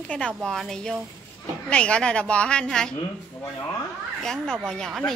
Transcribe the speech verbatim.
cái đầu bò này vô. Này gọi là đầu bò hả anh hai? Ừ, đầu bò nhỏ. Gắn đầu bò nhỏ này